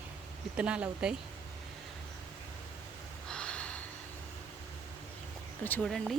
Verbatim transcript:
విత్తనాలు అవుతాయి. ఇక్కడ చూడండి